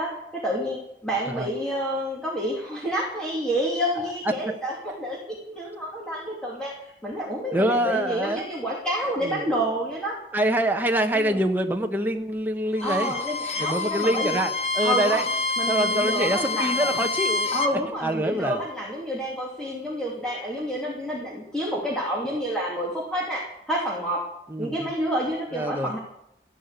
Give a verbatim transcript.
cái tự nhiên bạn À. bị, ơ, có bị hôi nách hay gì hông? Gì vậy? Tự tự nhiên cứ nói đăng cái comment, mình thấy, ủa, mấy Đúng người này bị gì nó rồi. giống như quảng cáo để bán Ừm. đồ vậy đó. Hay hay hay là hay là nhiều người bấm vào cái link link link Ờ, đấy, link để ảo bấm vào nha, cái link bởi chẳng vì hạn. Ừ, ừ, đấy, đấy, mình xong rồi mình xong nó vừa nhảy ra mới Shopee làm rất là khó chịu. ừ, đúng rồi, À, mình lưới bị một vừa lần. mới làm giống như đang coi phim, giống như đang giống như nó nó định chiếu một cái đoạn giống như là mười phút hết ha, hết phần một, những cái Ừm. mấy đứa ở dưới nó kêu À, mở rồi. phần hai.